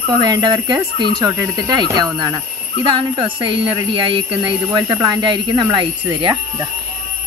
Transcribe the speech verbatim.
അപ്പോൾ വേണ്ടവർക്ക് സ്ക്രീൻഷോട്ട് എടുത്തിട്ട് അയക്കാവുന്നതാണ്. ഇതാണ് കേട്ടോ സെയിലിന് റെഡി ആയേക്കുന്നത്. ഇതുപോലത്തെ പ്ലാന്റ് ആയിരിക്കും നമ്മൾ അയച്ചു തരിക. ഇതാ